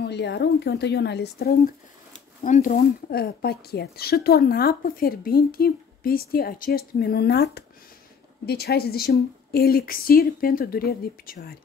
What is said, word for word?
Le arunc, eu întotdeauna le strâng într-un uh, pachet și torna apă fierbinte peste acest minunat, deci hai să zicem, elixir pentru dureri de picioare.